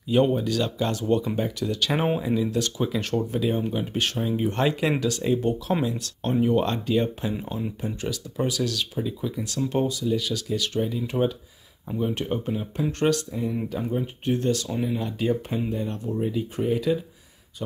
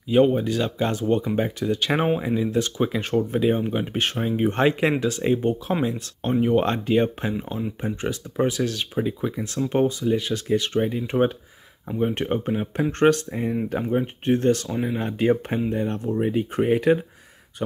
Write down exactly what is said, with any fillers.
Yo, what is up guys, welcome back to the channel, and in this quick and short video I'm going to be showing you how you can disable comments on your idea pin on Pinterest. The process is pretty quick and simple, so let's just get straight into it. I'm going to open up Pinterest and I'm going to do this on an idea pin that I've already created. So